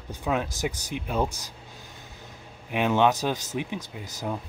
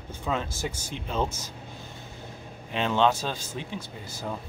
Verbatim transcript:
the front six seat belts, and lots of sleeping space. So